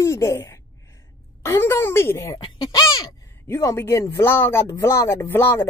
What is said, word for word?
be there. I'm gonna be there. You're gonna be getting vlog after vlog after vlog after